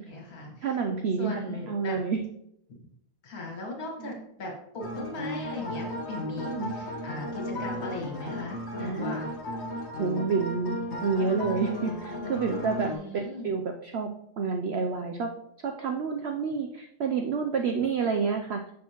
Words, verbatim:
ถ้าหนังผีส่วนนี่มันไม่เอาแบบเลย ค่ะแล้วนอกจากแบบปลูกต้นไม้อะไรอย่างเงี้ยคุณบิ่มมีอ่ากิจกรรมอะไรอีกไหมคะอ่านว่างโอ้โฮบิ่มมีเยอะเลย คือบิ่มจะแบอืบเป็นมฟีลแบบชอบงาน ดี ไอ วาย ชอบชอบทำนู่นทำนี่ ประดิษฐ์นู่นประดิษฐ์นี่ อะไรอย่างเงี้ยค่ะ